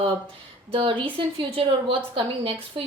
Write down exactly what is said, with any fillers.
uh, the recent future or what's coming next for you.